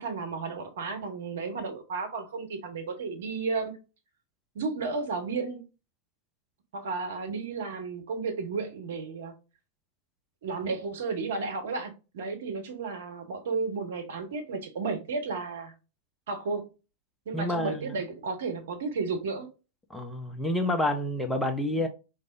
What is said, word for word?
thằng nào mà hoạt động ngoại khóa thằng đấy hoạt động ngoại khóa, còn không thì thằng đấy có thể đi um, giúp đỡ giáo viên, hoặc là đi làm công việc tình nguyện để uh, làm đẹp hồ sơ để đi vào đại học với bạn. Đấy thì nói chung là bọn tôi một ngày tám tiết mà chỉ có bảy tiết là học thôi, nhưng mà Nhưng trong bảy mà tiết đấy cũng có thể là có tiết thể dục nữa. ờ, nhưng nhưng mà bạn nếu mà bạn đi